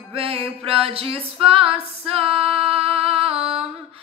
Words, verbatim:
Vem pra disfarçar